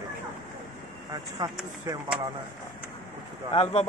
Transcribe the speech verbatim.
Çıxartdı Hüseyin balanı qutudan.